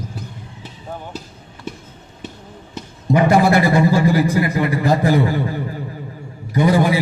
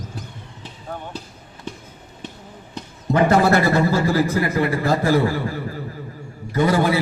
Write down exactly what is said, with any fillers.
మొట్టమొదటి బహుమతులు ఇచ్చినటువంటి దాతలు గౌరవనీయులు